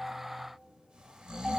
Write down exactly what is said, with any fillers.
(no speech)